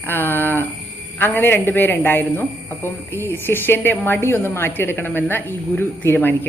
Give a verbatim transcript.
അങ്ങനെ രണ്ടുപേരുണ്ടായിരുന്നു. അപ്പം ഈ ശിഷ്യന്റെ മടി ഒന്ന് മാറ്റിയെടുക്കണമെന്ന് ഈ ഗുരു തീരുമാനിക്കുക.